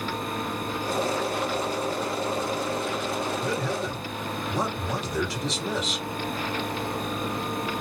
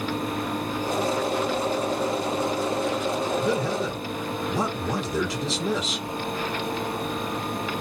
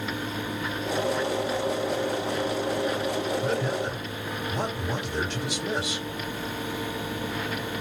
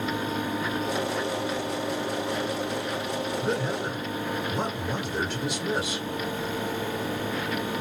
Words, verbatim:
Good heaven, what was there to dismiss?